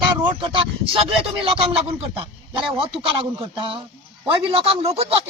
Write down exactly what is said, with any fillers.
करता रोड करता सगळे तुम्ही लोकांक लागून करता जाल्यार हो तुका लागून करता हो बी लोकांक लोकूच